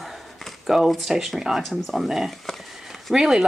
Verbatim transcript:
gold stationery items on there. Really